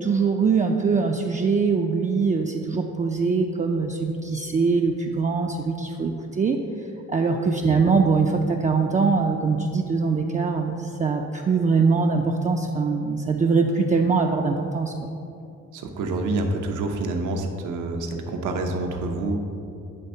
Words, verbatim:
Toujours eu un peu un sujet où lui euh, s'est toujours posé comme celui qui sait, le plus grand, celui qu'il faut écouter. Alors que finalement, bon, une fois que tu as quarante ans, euh, comme tu dis, deux ans d'écart, ça n'a plus vraiment d'importance. Enfin, ça devrait plus tellement avoir d'importance, quoi. Sauf qu'aujourd'hui, il y a un peu toujours finalement cette, euh, cette comparaison entre vous